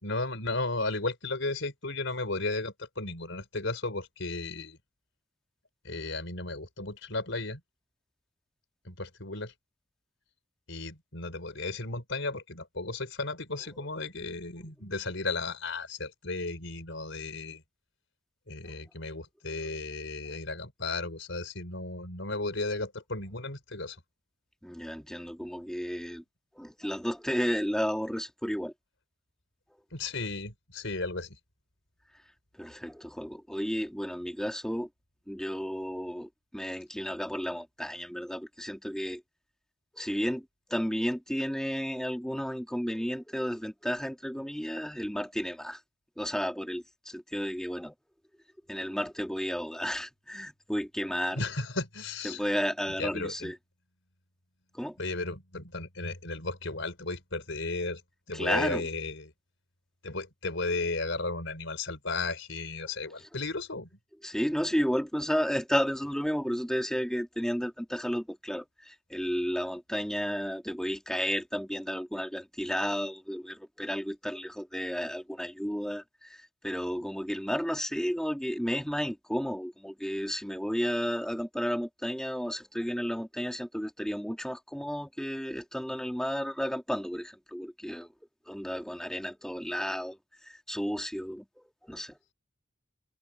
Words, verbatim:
No, no, al igual que lo que decías tú, yo no me podría decantar por ninguno en este caso porque eh, a mí no me gusta mucho la playa en particular. Y no te podría decir montaña porque tampoco soy fanático así como de que de salir a, la, a hacer trekking o de eh, que me guste ir a acampar o cosas así. No, no me podría decantar por ninguna en este caso. Ya entiendo como que las dos te las aborreces por igual. Sí, sí, algo así. Perfecto, Joaco. Oye, bueno, en mi caso, yo me inclino acá por la montaña, en verdad, porque siento que si bien también tiene algunos inconvenientes o desventajas, entre comillas, el mar tiene más. O sea, por el sentido de que, bueno, en el mar te puedes ahogar, te puedes quemar, te puedes a- Ya, agarrar, no pero, eh, sé. ¿Cómo? oye, pero, perdón, en el, en el bosque igual te puedes perder, te Claro, puede, te puede, te puede agarrar un animal salvaje, o sea, igual, peligroso. sí, no, sí, igual pensaba, estaba pensando lo mismo, por eso te decía que tenían desventaja los dos, claro. En la montaña te podéis caer también de algún acantilado, te podéis romper algo y estar lejos de a- alguna ayuda, pero como que el mar, no sé, como que me es más incómodo, como que si me voy a, a acampar a la montaña o hacer trekking en la montaña, siento que estaría mucho más cómodo que estando en el mar acampando, por ejemplo, porque onda con arena en todos lados, sucio, no sé.